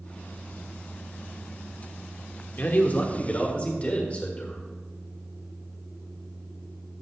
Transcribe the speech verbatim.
And he was lucky to get off as he did, said Durham.